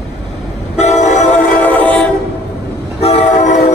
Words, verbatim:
(no speech)